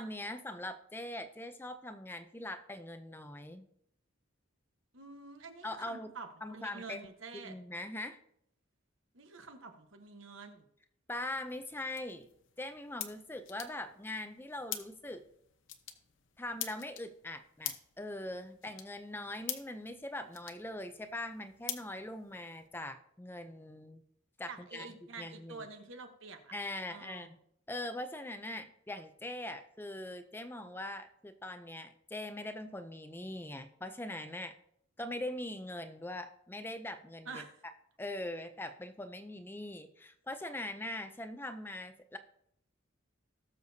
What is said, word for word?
ตอนเนี้ยสำหรับเจ้อะเจ้ชอบทำงานที่รักแต่เงินน้อยอืมอันนี้คือเอาเอาคำตอบของคนทำคมีวามเป็นเงินไงเจ้จริงนะฮะนี่คือคำตอบของคนมีเงินป้าไม่ใช่เจ้มีความรู้สึกว่าแบบงานที่เรารู้สึกทำแล้วไม่อึดอัดน่ะเออแต่เงินน้อยนี่มันไม่ใช่แบบน้อยเลยใช่ป่ะมันแค่น้อยลงมาจากเงินจากจากงานอีกอีกงานอีกงานหนึ่ง ตัวหนึ่งที่เราเปรียบอ่ะอ่าอ๋ออ่าเออเพราะฉะนั้นน่ะอย่างเจ้อ่ะคือเจ้มองว่าคือตอนเนี้ยเจ้ไม่ได้เป็นคนมีหนี้ไงเพราะฉะนั้นน่ะก็ไม่ได้มีเงินด้วยไม่ได้แบบเงินเยอะอะเออแต่เป็นคนไม่มีหนี้เพราะฉะนั้นน่ะฉันทำมาแล้ว